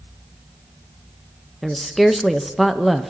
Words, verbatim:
There is scarcely a spot left.